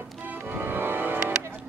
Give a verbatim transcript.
(no speech)